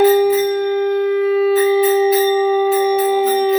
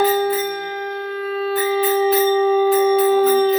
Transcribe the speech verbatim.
(no speech)